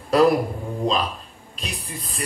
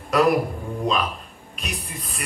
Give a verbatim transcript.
un roi qui suscite